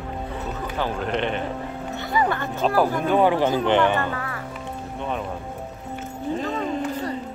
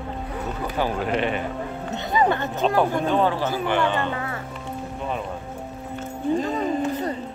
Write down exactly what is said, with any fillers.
목욕탕 왜? 아빠 운동하러 가는 거야. 운동하러 가는 거야. 운동은 무슨?